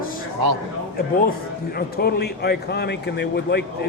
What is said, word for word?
Wow. Both, you know, totally iconic, and they would like